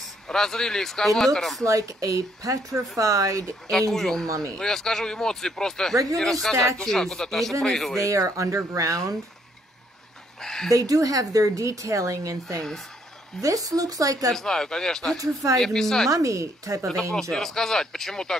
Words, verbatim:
разрыли экскаватором. It looks like a petrified angel mummy. Ну я скажу эмоции, просто не рассказать, душа куда-то аж упрыгивает. Even if they are underground, they do have their detailing and things. This looks like a знаю, конечно, petrified mummy type of angel. Это просто не рассказать, почему так